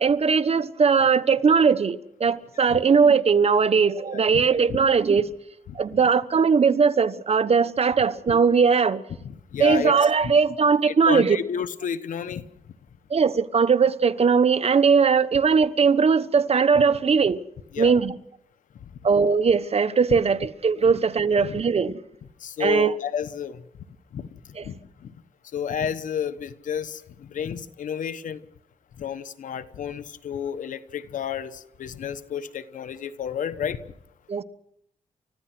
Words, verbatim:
encourages the technology that's are innovating nowadays, the A I technologies, the upcoming businesses or the startups now we have, Yeah, these all it's are based on it technology. contributes to economy. Yes, it contributes to economy and uh, even it improves the standard of living. Yeah. Meaning, oh yes, I have to say that it improves the standard of living. And So as uh, yes, so as uh, business brings innovation from smartphones to electric cars, business push technology forward, right? yes,